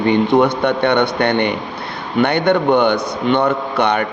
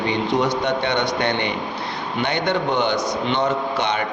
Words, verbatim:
विंचू असतात त्या रस्त्याने. नायदर बस नॉर कार्ट